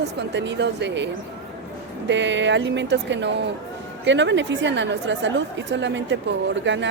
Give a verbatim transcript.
Los contenidos de, de alimentos que no, que no benefician a nuestra salud y solamente por ganar